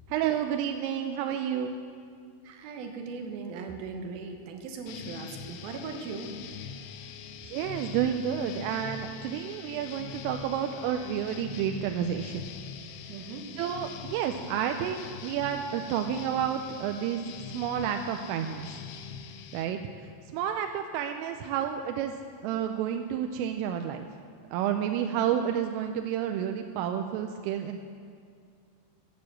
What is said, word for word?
Hello, good evening. How are you? Hi, good evening. I'm doing great. Thank you so much for asking. What about you? Yes, doing good. And today we are going to talk about a really great conversation. So, Mm-hmm. yes, I think we are uh, talking about uh, this small act of kindness, right? Small act of kindness, how it is uh, going to change our life, or maybe how it is going to be a really powerful skill in